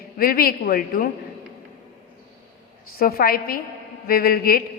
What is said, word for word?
will be equal to, so phi p we will get